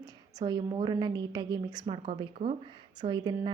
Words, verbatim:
So ಈ ಮೂರನ್ನು ನೀಟಾಗಿ ಮಿಕ್ಸ್ ಮಾಡ್ಕೋಬೇಕು. ಸೊ ಇದನ್ನು